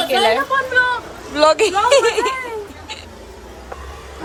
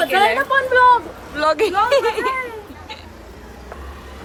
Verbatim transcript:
केलंय. ब्लॉगिंग